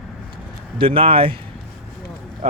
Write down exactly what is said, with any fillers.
deny